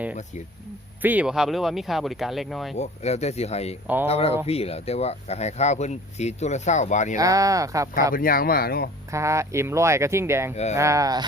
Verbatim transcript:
มาฉีดฟรีบ่ครับหรือว่ามีค่าบริการเล็กน้อยแล้วแต่สิให้ถ้าว่าก็ฟรีแหละแต่ว่าก็ให้ค่าเพิ่นสีจุลเศร้าบาทนี่ล่ะอ่าครับค่าเพิ่นยางมาเนาะค่าเอ็มร้อยกระทิ่งแดงอ่า